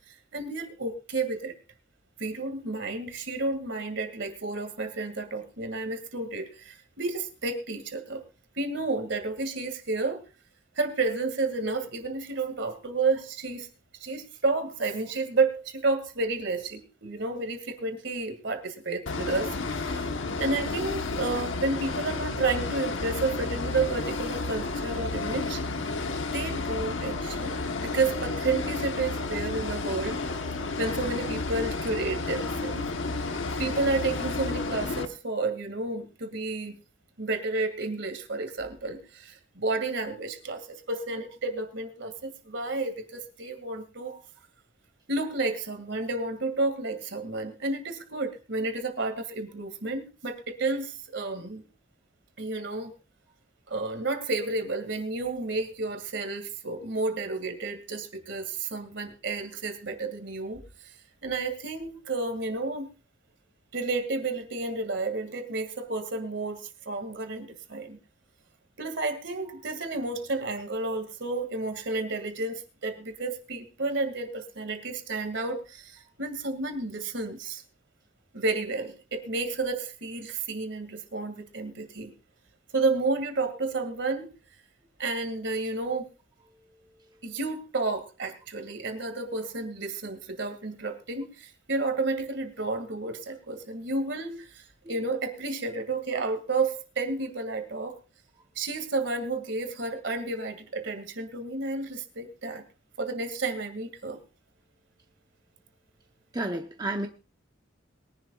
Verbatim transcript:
and we are okay with it. We don't mind. She don't mind that like four of my friends are talking and I'm excluded. We respect each other. We know that okay, she is here. Her presence is enough. Even if you don't talk to her, she's she talks. I mean, she's but she talks very less. She you know very frequently participates with us. And I think uh, when people are not trying to impress or fit into the particular culture or image, they don't actually. Because authenticity is there in the world when so many people curate themselves. People are taking so many classes for, you know, to be better at English, for example, body language classes, personality development classes. Why? Because they want to look like someone, they want to talk like someone, and it is good when it is a part of improvement, but it is, um, you know, uh, not favorable when you make yourself more derogated just because someone else is better than you. And I think, um, you know, relatability and reliability, it makes a person more stronger and defined. Plus, I think there's an emotional angle also, emotional intelligence, that because people and their personality stand out when someone listens very well. It makes others feel seen and respond with empathy. So the more you talk to someone and uh, you know you talk actually and the other person listens without interrupting, you're automatically drawn towards that person. You will, you know, appreciate it. Okay, out of ten people I talk, she's the one who gave her undivided attention to me, and I'll respect that for the next time I meet her. Correct. I mean,